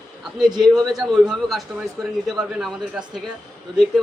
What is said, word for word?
আপনি যেভাবে চান ওইভাবেও কাস্টমাইজ করে নিতে পারবেন আমাদের কাছ থেকে। তো দেখতে